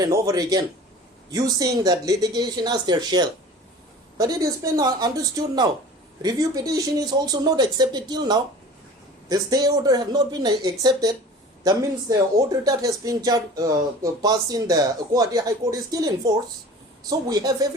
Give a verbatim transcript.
and over again, using that litigation as their shell. But it has been understood now. Review petition is also not accepted till now. The stay order have not been accepted. That means the order that has been judged, uh, passed in the Guwahati High Court is still in force. So we have every